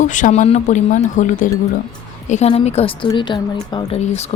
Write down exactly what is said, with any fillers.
খুব সামান্য পরিমাণ হলুদের গুঁড়ো। এখানে আমি কস্তুরি টারমারিক পাউডার ইউজ